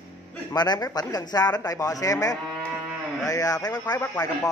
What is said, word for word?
Mà anh em các tỉnh gần xa đến Đại Bò xem á, rồi thấy mấy khoái bắt hoài cầm bò